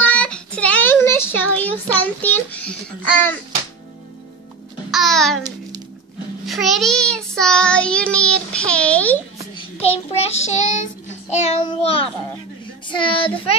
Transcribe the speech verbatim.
Today I'm going to show you something um, um, pretty. So you need paint, paintbrushes, and water. So the first